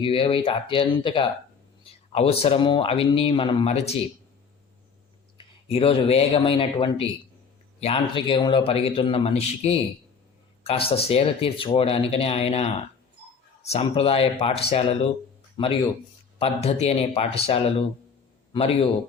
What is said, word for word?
ఇవేవైతే అత్యంతగా అవసరమో అవన్నీ మనం మరచి ఈరోజు వేగమైనటువంటి యాంత్రికంలో పరిగెత్తున్న మనిషికి కాస్త సేద తీర్చుకోవడానికనే ఆయన సంప్రదాయ పాఠశాలలు మరియు పద్ధతి అనే పాఠశాలలు మరియు